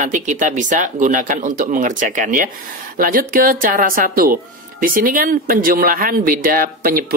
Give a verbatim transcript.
nanti kita bisa gunakan untuk mengerjakan ya. Lanjut ke cara satu. Di sini kan penjumlahan beda penyebutan